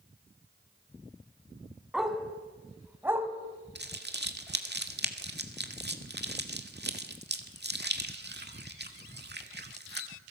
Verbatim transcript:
(no speech)